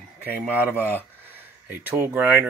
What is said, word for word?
Came out of a, a tool grinder